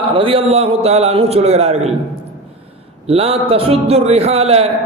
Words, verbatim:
ரலியல்லாஹு தஆலா அன்ஹு சொல்கிறார்கள், லா தசுத்து ரிஹால